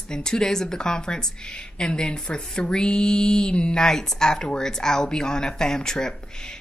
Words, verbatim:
then two days of the conference, and then for three nights afterwards, I'll be on a fam trip.